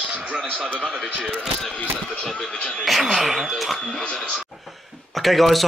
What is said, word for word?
Branislav Ivanovic here, hasn't he? He's left the club in the January. Okay, guys. So